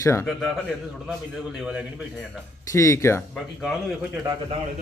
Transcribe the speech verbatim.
ਅੱਛਾ ਗਰਦਾਰ ਹਲੇ ਅੰਦਰ ਸੁੱਟਣਾ ਪੈਂਦਾ, ਕੋਈ ਲੇਵਾ ਲੈ ਕੇ ਨਹੀਂ ਬੈਠਿਆ ਜਾਂਦਾ। ਠੀਕ ਆ। ਬਾਕੀ ਗਾਂ ਨੂੰ ਵੇਖੋ ਚੱਡਾ ਕਿੱਦਾਂ ਹੋਣੇ।